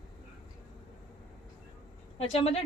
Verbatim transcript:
ह्याच्यामध्ये